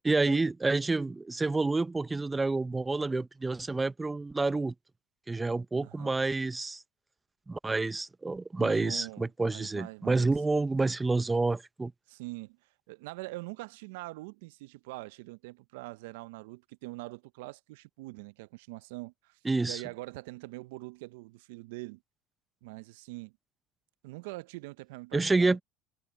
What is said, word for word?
E aí, a gente se evolui um pouquinho do Dragon Ball, na minha opinião, você vai para um Naruto, que já é um pouco mais, mais, mais, como é que Longo, posso mais, dizer? mais, Mais mais. longo, mais filosófico. Sim. Eh, Na verdade, eu nunca assisti Naruto em si, tipo, ah, eu tirei um tempo pra zerar o Naruto, porque tem o Naruto clássico e o Shippuden, né, que é a continuação. E aí Isso. agora tá tendo também o Boruto, que é do, do filho dele. Mas assim, eu nunca tirei um tempo realmente pra Eu cheguei a, zerar.